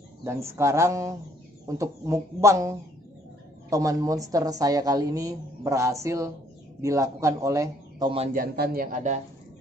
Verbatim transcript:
Dan sekarang untuk mukbang Toman Monster saya kali ini berhasil dilakukan oleh Toman jantan yang ada